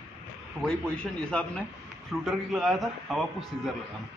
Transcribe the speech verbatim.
वही पोजीशन जैसा आपने फ्लूटर किक लगाया था, अब आपको सीजर लगाना।